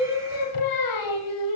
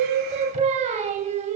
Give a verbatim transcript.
(no speech)